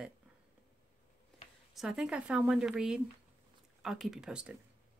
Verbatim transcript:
So I think I found one to read. I'll keep you posted.